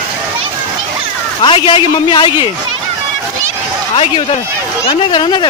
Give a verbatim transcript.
आएगी आएगी मम्मी आएगी आएगी उधर रहने दे रहने दे